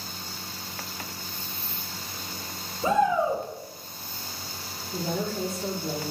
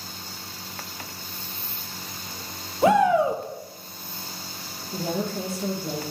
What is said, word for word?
You never feel so good.